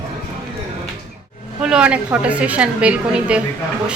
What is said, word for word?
হলো অনেক photo session বেলকনিতে বসে।